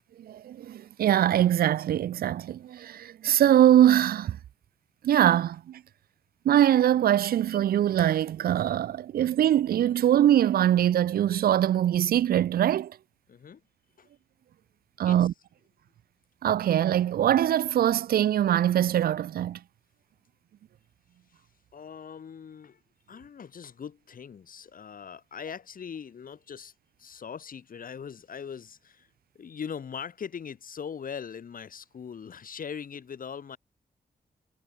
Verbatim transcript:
Yeah, exactly, exactly. So, yeah, my another question for you, like, uh, you've been, you told me one day that you saw the movie Secret, right? Mm-hmm. Uh, Yes. okay, like, what is that first thing you manifested out of that? Um, I don't know, just good things. Uh, I actually not just saw Secret. I was, I was, you know, marketing it so well in my school, sharing it with all my